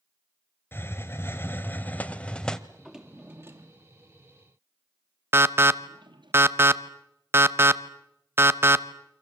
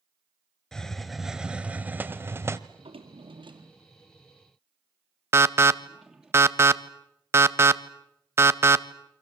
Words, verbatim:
(no speech)